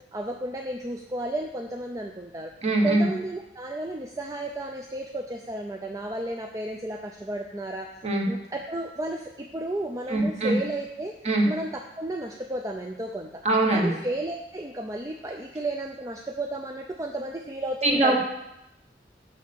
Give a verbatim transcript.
అవ్వకుండా నేను చూసుకోవాలి అని కొంతమంది అనుకుంటారు. హ్మ్. కొంతమంది ఏమో దానివల్ల నిస్సహాయత అనే స్టేజ్‌కొచ్చేస్తారనమాట. నా వల్లే నా పేరెంట్స్ ఇలా కష్టపడుతున్నారా? హ్మ్. హ్మ్. అప్పుడు వాళ్ళు ఫ్ ఇప్పుడు మనము హ్మ్. హ్మ్. ఫెయిల్ అయితే హ్మ్. మనం తప్పకుండా నష్టపోతాం ఎంతో కొంత. కానీ అవునండి. ఫెయిల్ అయితే ఇంక మళ్ళీ పైకి లేనంత నష్టపోతాం అన్నట్టు కొంతమంది ఫీల్ అవుతూ ఫీల్ అవు ఉంటారు.